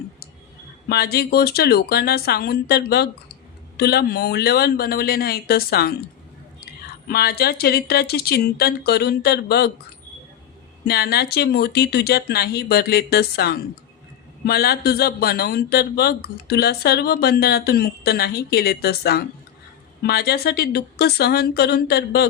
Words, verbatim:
माझी गोष्ट लोकांना सांगून तर बघ, तुला मौल्यवान बनवले नाही तर सांग. माझ्या चरित्राचे चिंतन करून तर बघ, ज्ञानाचे मोती तुझ्यात नाही भरले तर सांग. मला तुझं बनवून तर बघ, तुला सर्व बंधनातून मुक्त नाही केले तर सांग. माझ्यासाठी दुःख सहन करून तर बघ,